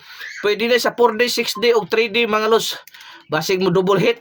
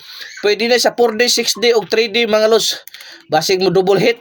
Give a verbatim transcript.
Pwede na sa four day, six day o three day mga lods. Basig mo double hit.